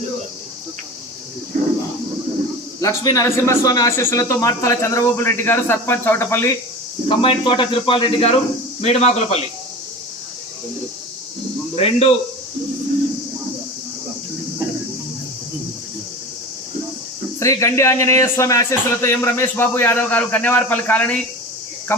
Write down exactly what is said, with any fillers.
లక్ష్మీ నరసింహస్వామి ఆశీస్సులతో మార్తల చంద్రబాబు రెడ్డి గారు, సర్పంచ్ చౌటపల్లి, కంబైన్ తోట తిరుపాల్ రెడ్డి గారు, మీడిమాకులపల్లి. రెండు శ్రీ గండి ఆంజనేయ స్వామి ఆశీస్సులతో ఎం రమేష్ బాబు యాదవ్ గారు, గన్నేవారిపల్లి కాలనీ,